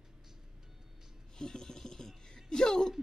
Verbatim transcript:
Yo,